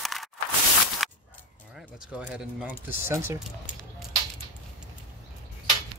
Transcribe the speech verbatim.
All right, let's go ahead and mount this sensor.